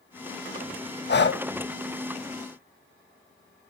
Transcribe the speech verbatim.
(no speech)